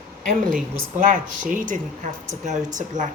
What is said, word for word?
Emily was glad she didn't have to go to Black